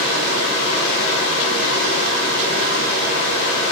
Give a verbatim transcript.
(no speech)